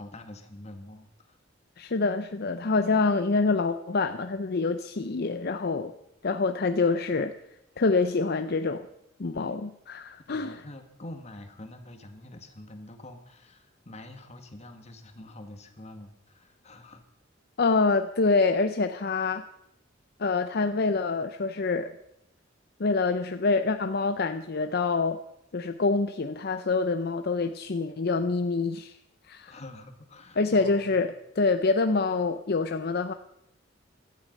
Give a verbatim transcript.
好大的成本哦。是的，是的，他好像应该是老板吧，他自己有企业，然后然后他就是特别喜欢这种猫。对，那个购买和那个养育的成本都够买好几辆就是很好的车了。呃，对，而且他，呃，他为了说是，为了就是为了让猫感觉到就是公平，他所有的猫都给取名叫咪咪，而且就哦，是对别的猫有什么的话。